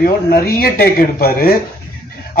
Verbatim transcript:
நிறைய டேக் எடுப்பாரு.